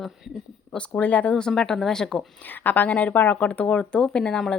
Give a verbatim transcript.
സ്കൂളില്ലാത്ത ദിവസം പെട്ടെന്ന് വിശക്കും. അപ്പോൾ അങ്ങനെ ഒരു പഴമൊക്കെ എടുത്ത് കൊടുത്തു. പിന്നെ നമ്മൾ